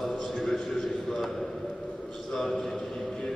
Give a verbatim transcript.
Při večeři vzdát ti díky